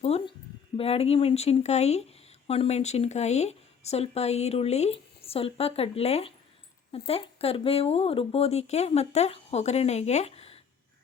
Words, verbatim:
spoon Byadgi ಮೆಣಸಿನ್ಕಾಯಿ, ಒಣಮೆಣಸಿನ್ಕಾಯಿ, ಸ್ವಲ್ಪ ಈರುಳ್ಳಿ, ಸ್ವಲ್ಪ ಕಡಲೆ ಮತ್ತು ಕರಿಬೇವು ರುಬ್ಬೋದಕ್ಕೆ ಮತ್ತು ಒಗ್ಗರಣೆಗೆ,